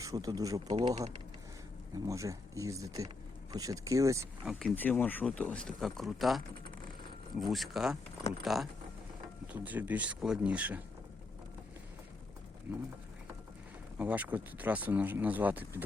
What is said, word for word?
Маршрута дуже полога, не може їздити початківець, а в кінці маршруту ось така крута, вузька, крута, тут вже більш складніше. Ну, важко цю трасу назвати.